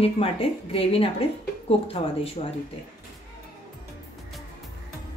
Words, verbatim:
Minute માટે ગ્રેવીને આપણે cook થવા દઈશું આ રીતે।